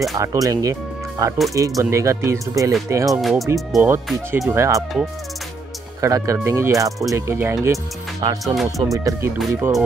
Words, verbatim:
Auto लेंगे। Auto एक बंदे का तीस रुपये लेते हैं और वो भी बहुत पीछे जो है आपको खड़ा कर देंगे। ये आपको लेके जाएंगे आठ सौ नौ सौ मीटर की दूरी पर।